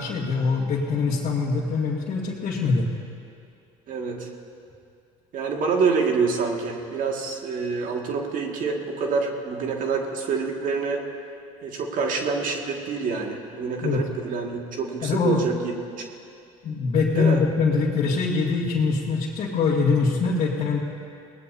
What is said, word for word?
Şeyde o beklenen İstanbul depremimiz gerçekleşmedi. Evet. Yani bana da öyle geliyor sanki. Biraz e, altı nokta iki bu kadar bugüne kadar söylediklerine e, çok karşılayan bir şiddet değil yani. Bugüne kadar evet. Yani çok yüksek yani olacak. Beklenen deprem dedikleri şey yedi ikinin üstüne çıkacak. O yedinin üstüne beklenen